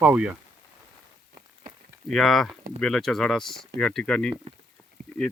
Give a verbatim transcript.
पाहूया. या बेलाच्या झाडास या ठिकाणी